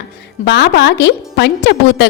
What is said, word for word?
ಬಾಬಾಗೆ ಪಂಚಭೂತ